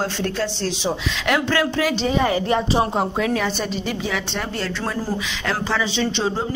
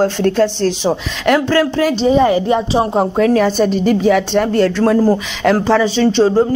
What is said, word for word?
Africa so emprempre de ya ye de aton kwankwan ni asa de bia tra bia adwuma no mu empare so ntwodom